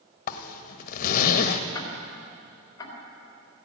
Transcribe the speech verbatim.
(no speech)